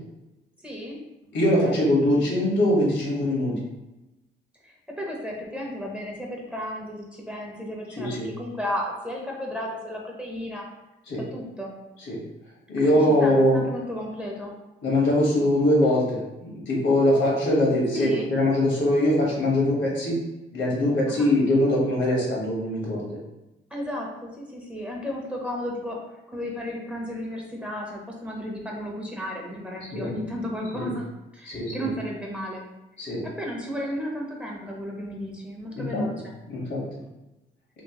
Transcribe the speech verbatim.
Sì? Io la facevo duecentoventicinque minuti. E poi questo effettivamente va bene sia per pranzo, se ci pensi, sia per Sì, cena, perché sì, comunque ha sia il carboidrato, sia la proteina, c'ha sì, tutto. sì. Quindi ci sta, sta Io anche molto completo. la mangiavo solo due volte, tipo la faccio e la devi se Sì? se la mangio da solo io faccio mangio due pezzi, gli altri due pezzi Ah, il giorno dopo magari la scaldo nel microonde. esatto, sì, sì, sì, è anche molto comodo, tipo quando devi fare il pranzo all'università, cioè al posto magari di farlo cucinare, potrei fare anche io Sì, ogni tanto qualcosa, sì, sì, che non sì, sarebbe male. E sì, poi non ci vuole nemmeno tanto tempo da quello che mi dici, è molto infatti, veloce. infatti.